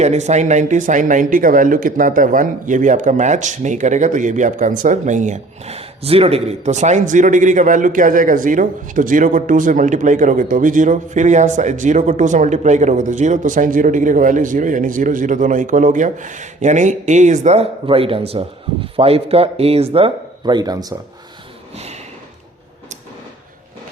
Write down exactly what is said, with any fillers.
यानी sine ninety, sine ninety का value कितना आता है वन, ये भी आपका मैच नहीं करेगा, तो ये भी आपका आंसर नहीं है। जीरो डिग्री, तो साइन जीरो डिग्री का वैल्यू क्या आ जाएगा जीरो, तो जीरो को टू से मल्टीप्लाई करोगे तो भी जीरो, फिर यहाँ जीरो को टू से मल्टीप्लाई करोगे तो जीरो, तो साइन जीरो डिग्री का वैल्यू जीरो, यानी जीरो जीरो दोनों इक्वल हो गया, यानी ए is the right answer. Five का ए इज द राइट आंसर।